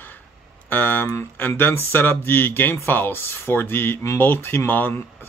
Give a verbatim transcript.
um, and then set up the game files for the Multimon